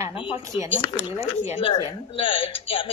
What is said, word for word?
อ่านน้องพอเขียนหนังสือแล้วเขียนเขียน